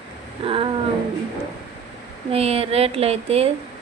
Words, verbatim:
రేట్లు అయితే